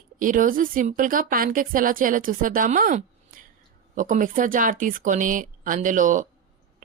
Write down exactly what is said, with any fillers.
ఈరోజు సింపుల్గా pan cakes ఎలా చేయాలో చూసేద్దామా. ఒక మిక్సర్ జార్ తీసుకొని అందులో